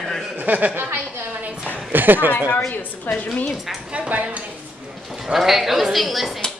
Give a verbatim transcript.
Uh, how you doing? My name's Tyler. Hi, how are you? It's a pleasure to meet you, Tyler. Hi, my name's Okay, I'm gonna sing Listen.